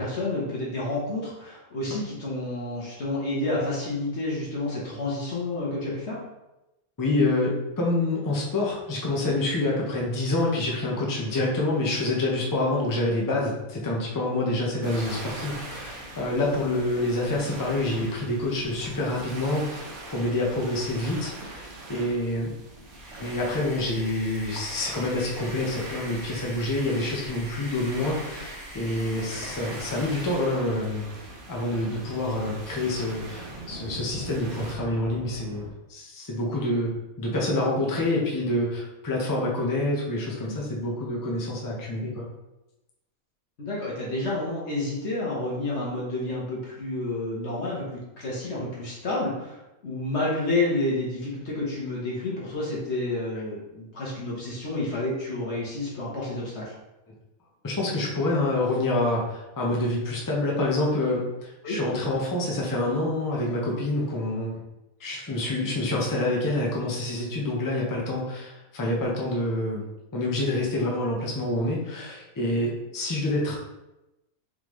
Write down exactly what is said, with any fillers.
personnes ou peut-être des rencontres aussi qui t'ont justement aidé à faciliter justement cette transition, heu, que tu as pu faire? Oui, heu, comme en sport, j'ai commencé la muscu il y a à peu près dix ans et puis j'ai pris un coach directement, mais je faisais déjà du sport avant, donc j'avais des bases. C'était un petit peu en moi déjà ces bases sportives. Heu, là pour le les affaires, c'est pareil, j'ai pris des coachs super rapidement pour m'aider à progresser vite et et après oui, j'ai c'est quand même assez complexe, il y a plein de pièces à bouger, il y a des choses qui m'ont plu, d'autres moins et ça ça a mis du temps quand même, heu, avant de de pouvoir, heu, créer ce ce ce système de pouvoir travailler en ligne. C'est c'est beaucoup de de personnes à rencontrer et puis de plateformes à connaître ou des choses comme ça, c'est beaucoup de connaissances à accumuler, quoi. D'accord et tu as déjà un moment hésité à revenir à un mode de vie un peu plus, heu, normal, un peu plus classique, un peu plus stable? Ou malgré les les difficultés que tu me décris, pour toi c'était, heu, presque une obsession et il fallait que tu réussisses peu importe les obstacles? Je pense que je pourrais, hein, revenir à à un mode de vie plus stable. Là, par exemple, heu, je suis Oui. rentré en France et ça fait un an avec ma copine qu'on je me suis je me suis installé avec elle, elle a commencé ses études, donc là, il y a pas le temps enfin, il y a pas le temps de on est obligé de rester vraiment à l'emplacement où on est et si je devais être